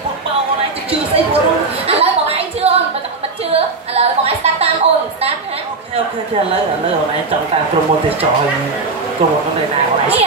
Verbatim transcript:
một bầu con ai chưa xây luôn à lời còn ai chưa mà còn mình chưa à lời còn ai start tam ôn start hả ok ok ok lời lời còn ai trọng tam promote cho cùng một cái này nào